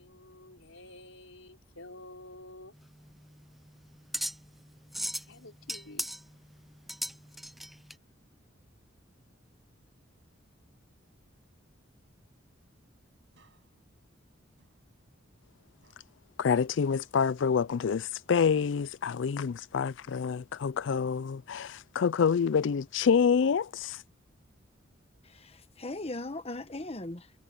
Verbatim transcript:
Gratitude, Miss Barbara. Welcome to the space. Ali, Miss Barbara, Coco. Coco, you ready to chant? Hey y'all, I am.